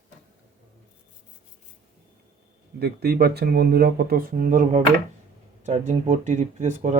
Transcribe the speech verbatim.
দেখতেই পাচ্ছেন বন্ধুরা কত সুন্দরভাবে চার্জিং পোর্টটি রিপ্লেস করা